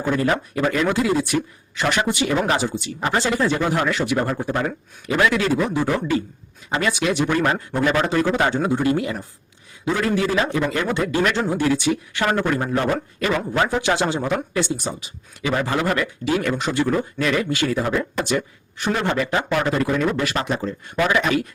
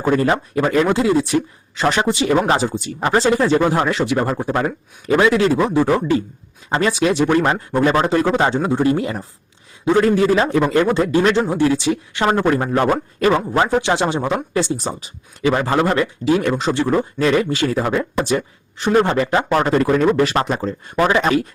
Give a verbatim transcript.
করে নিলাম। এবার এর মধ্যে দিয়ে দিচ্ছি শসা কুচি এবং গাজর কুচি। আপনারা চাইলে এখানে যে কোনো ধরনের সবজি ব্যবহার করতে পারেন। এবার এতে দিয়ে দিব দুটো ডিম। আমি আজকে যে পরিমাণ মোগলাই পরোটা তৈরি করবো তার জন্য দুটো ডিমই এনাফ। দুটো ডিম দিয়ে দিলাম এবং এর মধ্যে ডিমের জন্য দিয়ে দিচ্ছি সামান্য পরিমাণ লবণ এবং ওয়ান ফোর্থ চা চামচের মতন টেস্টিং সল্ট। এবার ভালোভাবে ডিম এবং সবজিগুলো নেড়ে মিশিয়ে নিতে হবে, যে সুন্দরভাবে একটা পরোটা তৈরি করে নেব বেশ পাতলা করে। পরোটাটা